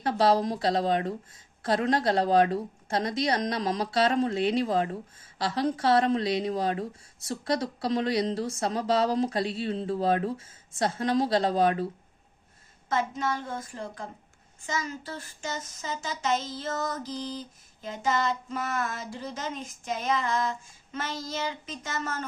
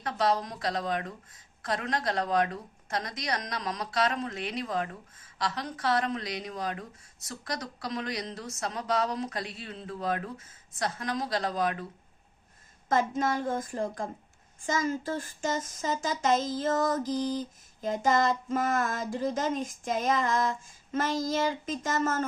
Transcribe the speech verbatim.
భావము కలవాడు, కరుణ గలవాడు, తనది అన్న మమకారము లేనివాడు, అహంకారము లేనివాడు, సుఖ దుఃఖములు ఎందు సమభావము కలిగి ఉండువాడు, సహనము గలవాడు. పద్నాలుగో శ్లోకం. సంతుష్ట సతతై యోగి యతాత్మా దృఢ నిశ్చయ మయ్యర్పితమను